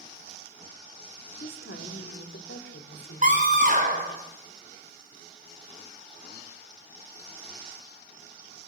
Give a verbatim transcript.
This time we use the portrait machine.